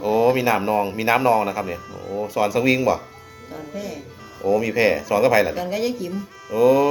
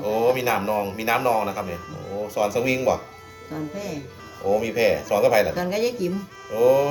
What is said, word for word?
โอ้มีน้ำนองมีน้ำนองนะครับเนี่ยโอ้สอนสวิงบ่สอนแพร่โอ้มีแพร่สอนกับไผล่ะกันก็ยายจิ๋มโอ้